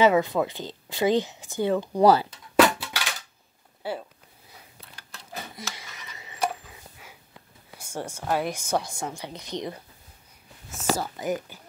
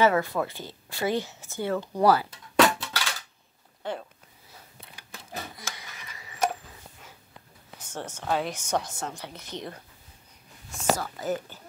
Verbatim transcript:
Never four feet. Three, two, one. Oh. So I saw something if you saw it.